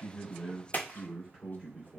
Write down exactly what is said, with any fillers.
You did live, you would have told you before.